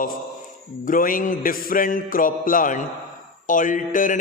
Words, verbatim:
of growing different crop plant alternate